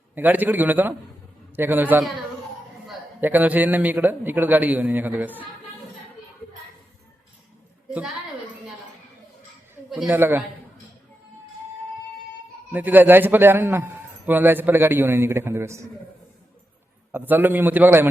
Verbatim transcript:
गाडी तिकडे घेऊन येतो ना एखाद्या वेळेस. चाल एखाद्या वेळेस येईन ना मी इकडं, इकडं गाडी घेऊन येईन एखाद्या वेळेस. पुण्याला का नाही, ते जायचं पहिले आणेन ना, पुण्याला जायचं पहिले गाडी घेऊन येईन इकडे एखाद्या वेळेस. आता चाललो मी मोतीबागला आहे.